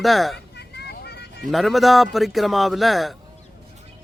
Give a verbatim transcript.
இந்த நர்மதா பரிக்கிரமாவில்